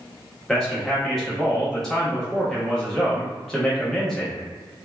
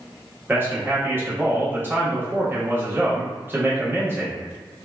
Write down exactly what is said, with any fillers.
Best and happiest of all, the time before him was his own to make amends in.